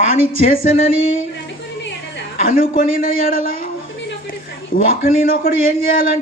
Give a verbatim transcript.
హాని చేశానని అనుకొని ఎడల ఒకరినొకడు ఏం చేయాలంటే